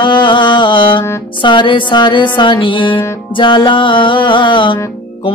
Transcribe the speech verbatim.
सारे सारे सानी जाला।